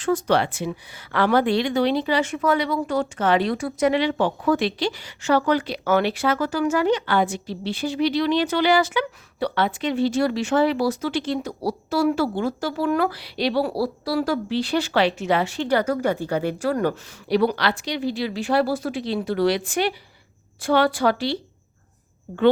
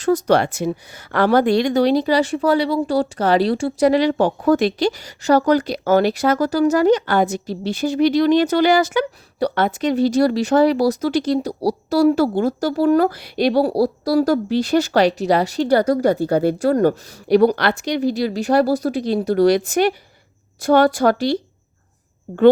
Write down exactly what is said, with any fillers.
সুস্থ আছেন। আমাদের দৈনিক রাশিফল এবং টোটকার ইউটিউব চ্যানেলের পক্ষ থেকে সকলকে অনেক স্বাগতম জানিয়ে আজ একটি বিশেষ ভিডিও নিয়ে চলে আসলাম। তো আজকের ভিডিওর বিষয়বস্তুটি কিন্তু অত্যন্ত গুরুত্বপূর্ণ এবং অত্যন্ত বিশেষ কয়েকটি রাশির জাতক জাতিকাদের জন্য, এবং আজকের ভিডিওর বিষয়বস্তুটি কিন্তু রয়েছে ছ ছটি